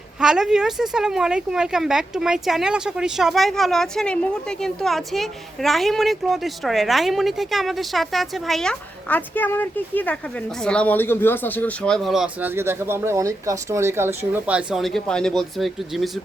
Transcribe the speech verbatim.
Hello viewers, আসসালামু আলাইকুম, welcome back to my channel. আশা করি সবাই ভালো আছেন। এই মুহূর্তে কিন্তু আছে রাহিমনি ক্লথ স্টোরে। রাহিমনি থেকে আমাদের সাথে আছে ভাইয়া। আজকে আমাদেরকে কি দেখাবেন ভাইয়া? আসসালামু আলাইকুম ভিউয়ার্স, আশা করি সবাই ভালো আছেন। আজকে দেখাবো আমরা অনেক কাস্টমার এই কালেকশনগুলো পাইছে, অনেকে পায়নি বলতেছে একটু জিমিচু